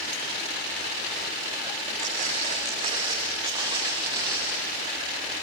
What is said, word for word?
(no speech)